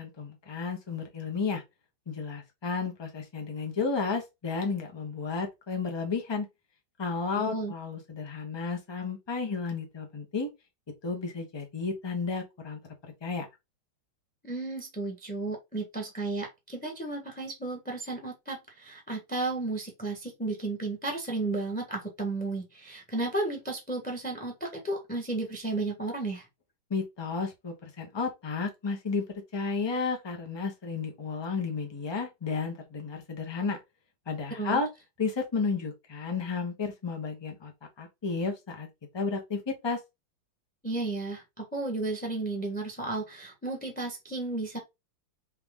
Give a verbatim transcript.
Cantumkan sumber ilmiah, menjelaskan prosesnya dengan jelas dan nggak membuat klaim berlebihan. Kalau Hmm, terlalu sederhana sampai hilang detail penting, itu bisa jadi tanda kurang terpercaya. hmm, setuju. Mitos kayak kita cuma pakai sepuluh persen otak atau musik klasik bikin pintar sering banget aku temui. Kenapa mitos sepuluh persen otak itu masih dipercaya banyak orang ya? Mitos sepuluh persen otak masih dipercaya karena sering diulang di media dan terdengar sederhana. Padahal Terus? riset menunjukkan hampir semua bagian otak aktif saat kita beraktivitas. Iya ya, aku juga sering nih dengar soal multitasking bisa